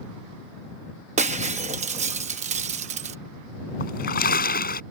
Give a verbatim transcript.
(no speech)